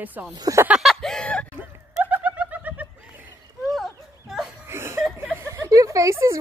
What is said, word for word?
this on. Your face is